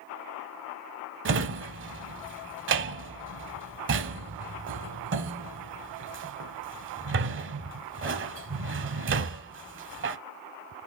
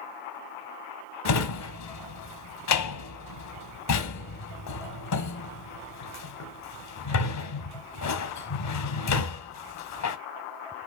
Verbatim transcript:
(no speech)